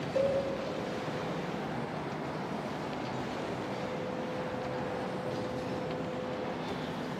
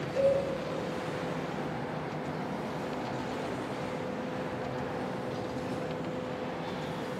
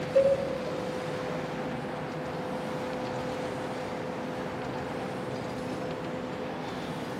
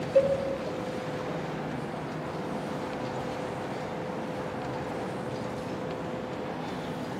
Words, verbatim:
(no speech)